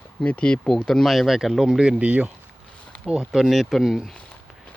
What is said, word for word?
มีที่ปลูกต้นไม้ไว้กันร่มรื่นดีอยู่โอ้ต้นนี้ต้น